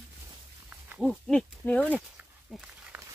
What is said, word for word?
Uh, nih, nih, nih.